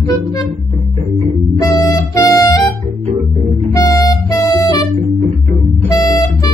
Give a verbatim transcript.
(no speech)